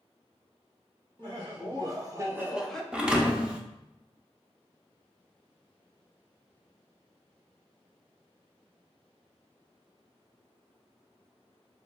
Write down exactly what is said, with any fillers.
(no speech)